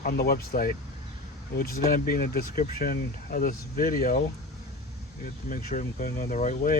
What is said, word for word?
on the website, which is going to be in the description of this video. You have to make sure I'm going on the right way.